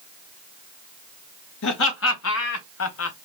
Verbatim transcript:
(no speech)